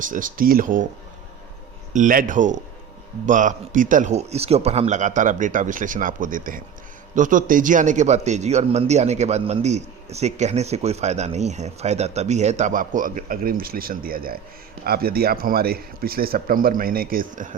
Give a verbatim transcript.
Steel हो, lead हो, पीतल हो, इसके ऊपर हम लगातार अपडेट और विश्लेषण आपको देते हैं। दोस्तों, तेजी आने के बाद तेजी और मंदी आने के बाद मंदी से कहने से कोई फ़ायदा नहीं है। फ़ायदा तभी है तब आपको अग्रिम विश्लेषण दिया जाए। आप यदि आप हमारे पिछले सितंबर महीने के